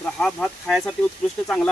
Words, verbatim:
तर हा भात खाण्यासाठी उत्कृष्ट चांगला